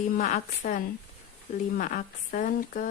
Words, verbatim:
lima aksen, lima aksen ke